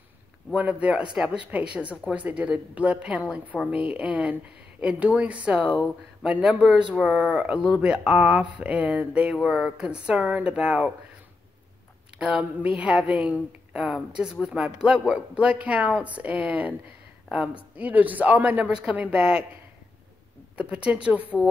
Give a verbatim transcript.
one of their established patients. Of course, they did a blood paneling for me, and in doing so, my numbers were a little bit off, and they were concerned about um, me having um, just with my blood work, blood counts, and um, you know, just all my numbers coming back, the potential for